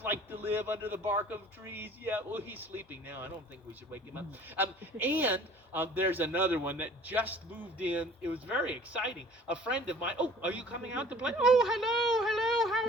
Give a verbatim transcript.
like to live under the bark of trees. Yeah, well, he's sleeping now. I don't think we should wake him up. Um, and um, there's another one that just moved in. It was very exciting. A friend of mine. Oh, are you coming out to play? Oh, hello, hello. How